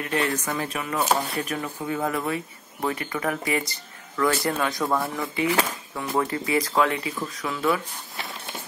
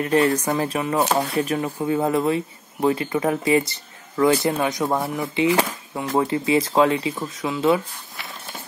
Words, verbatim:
এক্সামের জন্য অঙ্কের জন্য খুবই ভালো বই। বইটির টোটাল পেজ রয়েছে নয়শো বাহান্নটি এবং বইটির পেজ কোয়ালিটি খুব সুন্দর।